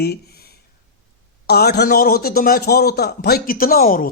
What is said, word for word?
आठ आना और होते तो मैच और होता भाई, कितना और होता।